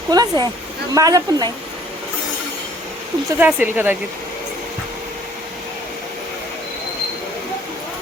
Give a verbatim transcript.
कुणाच आहे? माझा पण नाही, तुमचंच असेल कदाचित.